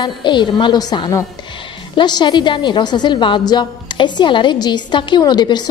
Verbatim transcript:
e Irma Lozano. La Sheridan in Rosa Selvaggia è sia la regista che uno dei personaggi